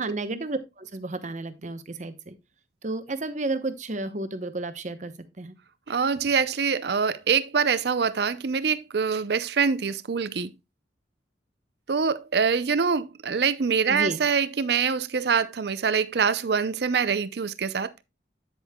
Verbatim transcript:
हाँ, negative responses बहुत आने लगते हैं उसकी साइड से। तो ऐसा भी अगर कुछ हो तो बिल्कुल आप शेयर कर सकते हैं। अ, जी एक्चुअली अ, एक बार ऐसा हुआ था कि मेरी एक बेस्ट फ्रेंड थी स्कूल की। तो अ, यू नो लाइक मेरा जी। ऐसा है कि मैं उसके साथ हमेशा लाइक क्लास वन से मैं रही थी उसके साथ।